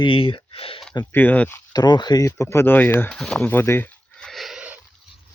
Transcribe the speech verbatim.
і трохи і попадає води.